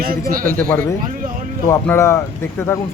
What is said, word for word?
বেশি কিছু খেলতে পারবে। তো আপনারা দেখতে থাকুন।